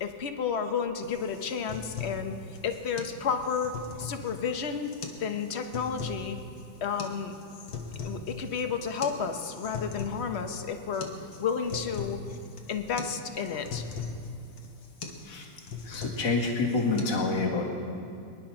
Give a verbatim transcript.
if people are willing to give it a chance, and if there's proper supervision, then technology, um, it could be able to help us rather than harm us if we're willing to invest in it. So change people's mentality about